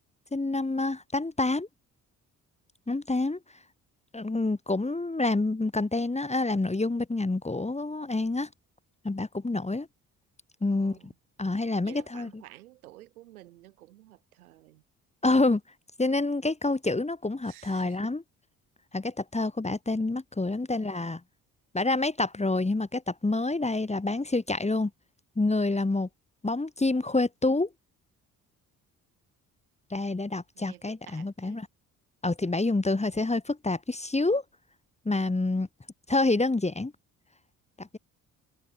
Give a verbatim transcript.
Sinh năm, a, tám tám. tám tám, ừm, cũng làm content á, ơ, làm nội dung bên ngành của An á, mà bả cũng nổi á. Ừm, Ồ, ờ, hay là mấy cái chắc thơ khoảng khoảng tuổi của mình nó cũng hợp thời. Ừ, cho nên cái câu chữ nó cũng hợp thời lắm. Và cái tập thơ của bả tên mắc cười lắm, tên là bả ra mấy tập rồi nhưng mà cái tập mới đây là bán siêu chạy luôn. Người là một bóng chim khuê tú. Đây, để đọc cho Nghe cái phức đoạn của tạp bả thế. rồi. Ừ, thì bả dùng từ hơi sẽ hơi phức tạp chút xíu, mà, ừm, thơ thì đơn giản. Đọc